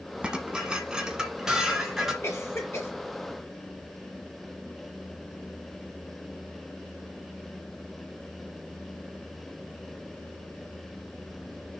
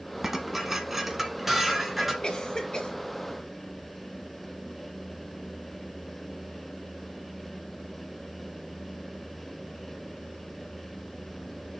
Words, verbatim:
(no speech)